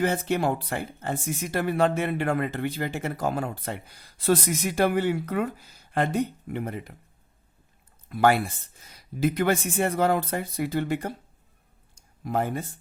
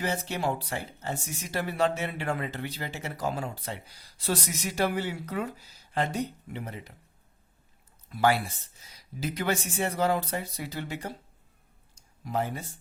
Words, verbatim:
has came outside and C C term is not there in denominator, which we have taken common outside. So C C term will include at the numerator. Minus dq by cc has gone outside, so it will become minus